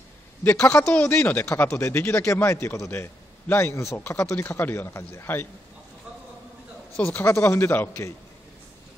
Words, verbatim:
で、かかとでいいので、かかとで、できるだけ前ということで、ライン、うん、そう、かかとにかかるような感じで、はい。そうそう、かかとが踏んでたら OK。